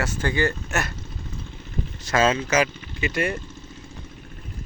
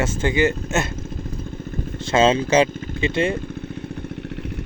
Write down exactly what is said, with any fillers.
গাছ থেকে সায়ান কাঠ কেটে